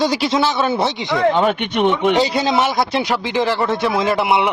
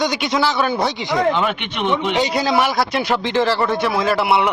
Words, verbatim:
যদি কিছু না করেন ভয় কিছু আবার কিছু এইখানে মাল খাচ্ছেন সব ভিডিও রেকর্ড হচ্ছে মহিলাটা মাল